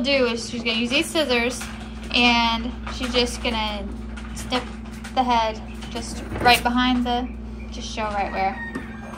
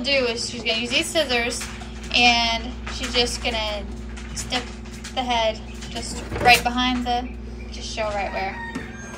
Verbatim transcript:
do is she's gonna use these scissors and she's just gonna snip the head just right behind the, just show right where.